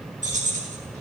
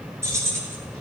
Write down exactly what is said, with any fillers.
(no speech)